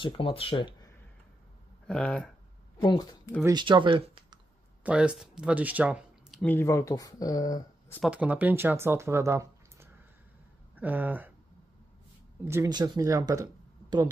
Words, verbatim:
trzy przecinek trzy. Punkt wyjściowy to jest dwadzieścia miliwoltów spadku napięcia, co odpowiada dziewięćdziesiąt miliamperów prądu